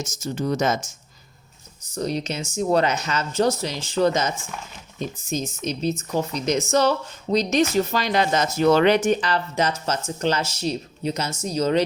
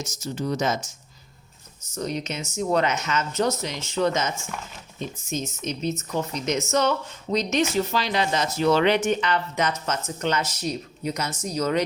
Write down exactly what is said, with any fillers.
to do that. So you can see what I have just to ensure that it is a bit coffee there. So with this, you find out that you already have that particular shape. You can see you already